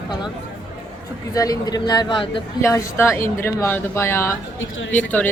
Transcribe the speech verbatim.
falan. Çok güzel indirimler vardı. Plajda indirim vardı bayağı. Victoria's